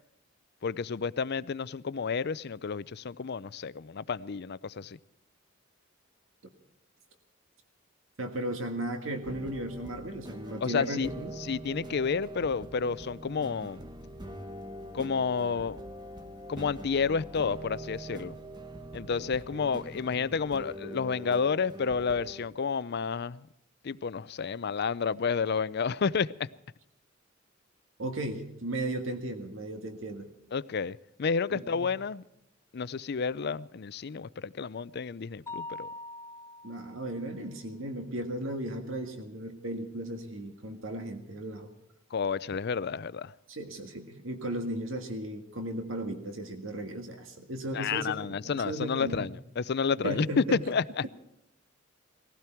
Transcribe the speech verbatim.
Porque supuestamente no son como héroes, sino que los bichos son como, no sé, como una pandilla, una cosa así. O sea, pero, o sea, nada que ver con el universo Marvel, o sea, no O tiene sea, sí, relación. sí tiene que ver, pero, pero son como, como, como antihéroes todos, por así decirlo. Entonces, como, imagínate como los Vengadores, pero la versión como más, tipo, no sé, malandra, pues, de los Vengadores. Ok, medio te entiendo, medio te entiendo. Ok. Me dijeron que está buena. No sé si verla en el cine o esperar que la monten en Disney Plus, pero. Nada, a ver en el cine, no pierdas la vieja tradición de ver películas así con toda la gente al lado. Cóchale, es verdad, es verdad. Sí, eso sí. Y con los niños así comiendo palomitas y haciendo regueros. O sea, eso, eso, eso, No, eso, no, no, no, eso no, eso eso es lo no lo que no. extraño. Eso no lo extraño.